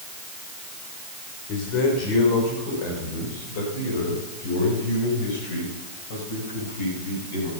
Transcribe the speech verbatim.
Is there geological evidence that the Earth during human history has been completely immovable?